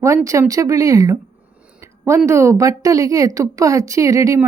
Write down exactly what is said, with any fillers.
ಒಂದು ಚಮಚ ಬಿಳಿ ಎಳ್ಳು, ಒಂದು ಬಟ್ಟಲಿಗೆ ತುಪ್ಪ ಹಚ್ಚಿ ರೆಡಿ ಮಾಡಿ